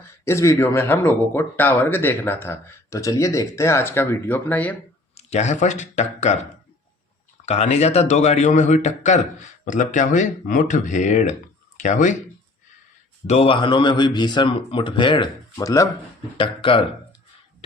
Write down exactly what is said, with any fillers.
इस वीडियो में हम लोगों को टा वर्ग देखना था, तो चलिए देखते हैं आज का वीडियो अपना। ये क्या है? फर्स्ट टक्कर। कहा नहीं जाता दो गाड़ियों में हुई टक्कर, मतलब क्या हुई? मुठभेड़। क्या हुई? दो वाहनों में हुई भीषण मुठभेड़, मतलब टक्कर।